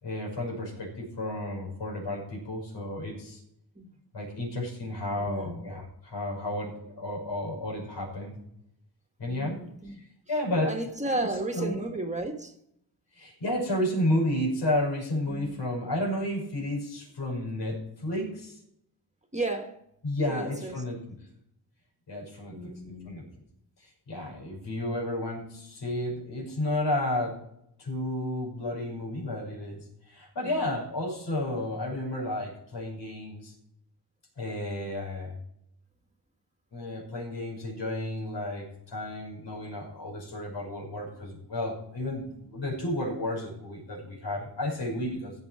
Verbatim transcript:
uh, from the perspective from for the bad people. So it's like interesting how yeah how how it all, all, all it happened. And yeah, yeah, And but it's a recent so movie, right? yeah, it's a recent movie. It's a recent movie from, I don't know if it is from Netflix. Yeah, yeah, Yeah, it's it's from recent. Netflix. Yeah, it's from Netflix. It's from Netflix. Yeah, if you ever want to see it, it's not a too bloody movie, but it is. But yeah, also I remember like playing games, uh, uh, playing games, enjoying like time, knowing uh, all the story about World War. Because well, even the two World Wars that we that we had, I say we because